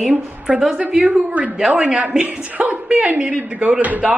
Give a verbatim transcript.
For those of you who were yelling at me telling me I needed to go to the doctor